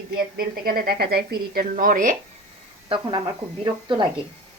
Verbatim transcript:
দিয়ে বেলতে গেলে দেখা যায় ফিরিটা নড়ে, তখন আমার খুব বিরক্ত লাগে।